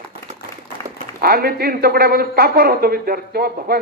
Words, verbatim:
आम्ही तीन तुकड्यामध्ये टॉपर होतो विद्यार्थी तेव्हा भगवान